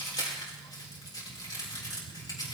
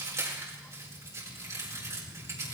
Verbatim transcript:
(no speech)